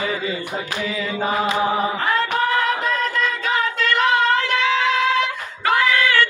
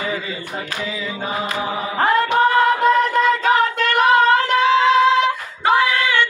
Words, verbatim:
तेरी सकीना